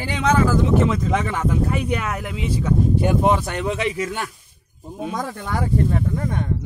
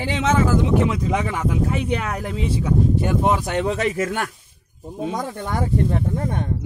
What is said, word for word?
नाही मराठाचा मुख्यमंत्री लागेल आता काय घ्या मी शिका शरद पवार साहेब काही करी ना मराठ्याला आरक्षण भेटणार ना.